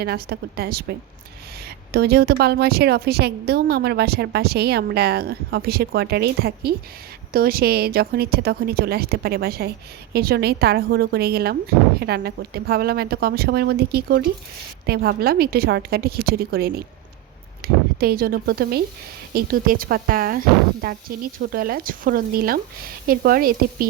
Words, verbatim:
নাস্তা করতে আসবে। তো যেহেতু পালমাসের অফিস একদম আমার বাসার পাশেই, আমরা অফিসের কোয়ার্টারেই থাকি, তো সে যখন ইচ্ছা তখনই চলে আসতে পারে বাসায়। এর জন্যই তাড়াহুড়ো করে গেলাম রান্না করতে। ভাবলাম এত কম সময়ের মধ্যে কি করি, তাই ভাবলাম একটু শর্টকাটে খিচুড়ি করে নিই। তো এই জন্য প্রথমেই একটু তেজপাতা, দারচিনি, ছোটো এলাচ ফোড়ন দিলাম। এরপর এতে